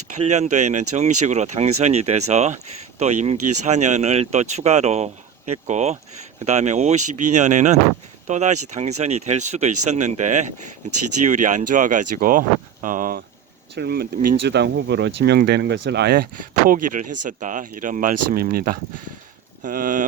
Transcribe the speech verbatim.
팔 년도에는 정식으로 당선이 돼서 또 임기 사 년을 또 추가로 했고, 그 다음에 오십이 년에는 또다시 당선이 될 수도 있었는데 지지율이 안 좋아가지고 어, 출, 민주당 후보로 지명되는 것을 아예 포기를 했었다, 이런 말씀입니다. 어,